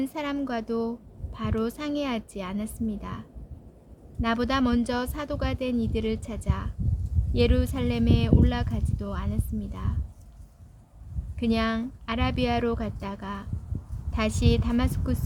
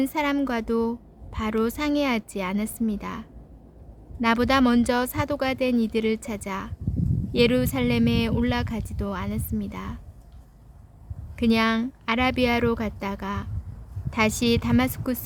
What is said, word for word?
사람과도 바로 상의하지 않았습니다. 나보다 먼저 사도가 된 이들을 찾아 예루살렘에 올라가지도 않았습니다. 그냥 아라비아로 갔다가 다시 다마스쿠스